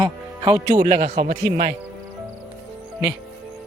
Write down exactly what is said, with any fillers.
เฮาจูดแล้วก็เขามาทิ่มใหม่นี่